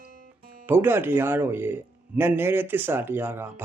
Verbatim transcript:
ဗုဒ္ဓတရားတော်ရဲ့နက်နဲတဲ့သစ္စာတရားက